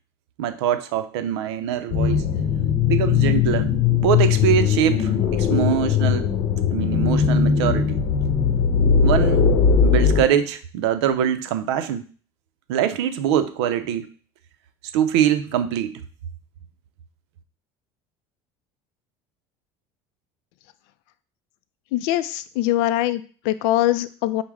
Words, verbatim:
My thoughts soften, my inner voice becomes gentler. Both experience shape emotional, I mean emotional maturity. One builds courage, the other builds compassion. Life needs both quality to feel complete. Yes, you are right. Because of what?